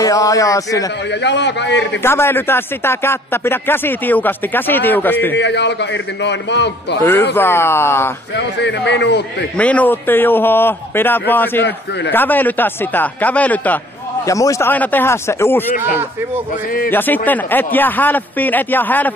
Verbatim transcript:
Ja ajaa sinne. Ja jalka irti. Kävelytä sitä kättä, pidä käsi tiukasti, käsi tiukasti. Ja jalka irti noin, mauttaa. Hyvä. Se on siinä minuutti. Minuutti, Juho. Pidä nyt vaan siinä. Kävelytä sitä, kävelytä. Ja muista aina tehdä se. Just. Ja sitten et jää hälffiin, et jää hälffiin.